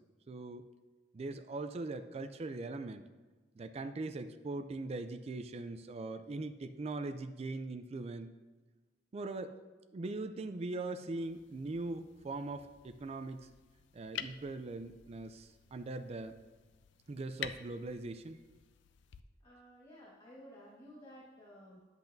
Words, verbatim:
So there's also the cultural element. The countries exporting the educations or any technology gain influence. Moreover, do you think we are seeing new form of economics uh, equivalence under the guise of globalization? Uh, yeah, I would argue that. Um